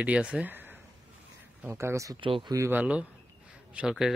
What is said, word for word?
ready আছে, কাগজপত্র খুবই ভালো, সরকারি